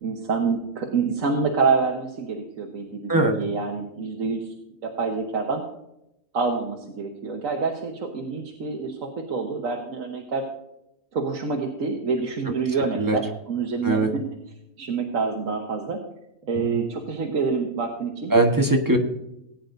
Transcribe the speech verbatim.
İnsan ka insanın da karar vermesi gerekiyor belli bir Evet. bilgiye. Yani yüzde yüz yapay zekâdan almaması gerekiyor. Ger gerçekten çok ilginç bir, eee, sohbet oldu. Verdiğin örnekler çok hoşuma gitti ve Çok düşündürücü teşekkürler. örnekler. Bunun üzerine Evet. düşünmek lazım daha fazla. Eee, çok teşekkür ederim vaktin için. Ben teşekkür